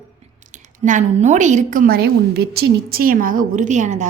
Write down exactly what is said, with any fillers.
நான் உன்னோடு இருக்கும் வரை உன் வெற்றி நிச்சயமாக உறுதியானதாக